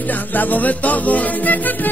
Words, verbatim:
que andamos de todo.